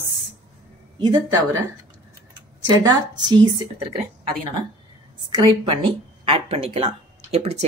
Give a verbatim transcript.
இதை தவிர cedar cheese எடுத்துருக்கிறேன், அதையும் நம்ம ஸ்க்ரைப் பண்ணி ஆட் பண்ணிக்கலாம். எப்படி